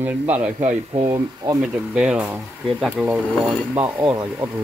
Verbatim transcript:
mình bắt ở khơi po ôm mình được bê rồi kia đặt lò lò bao o rồi